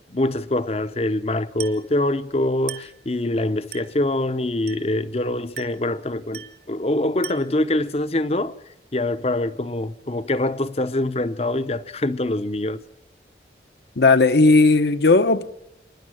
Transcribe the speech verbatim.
muchas cosas, el marco teórico y la investigación y eh, yo lo hice, bueno, ahorita me cuento, o, o cuéntame tú de qué le estás haciendo y a ver para ver cómo, cómo qué ratos te has enfrentado y ya te cuento los míos. Dale, y yo